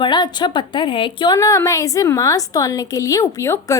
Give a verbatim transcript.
बड़ा अच्छा पत्थर है, क्यों ना मैं इसे मांस तौलने के लिए उपयोग करूं।